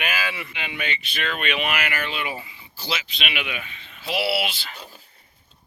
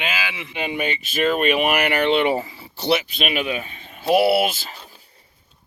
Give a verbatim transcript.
and then make sure we align our little clips into the holes.